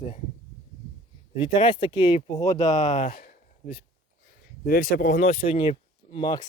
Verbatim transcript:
Вітерець такий, погода, дивився прогноз сьогодні, макс